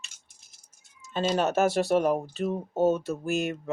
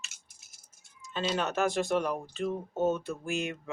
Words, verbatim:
And then uh, that's just all I'll do all the way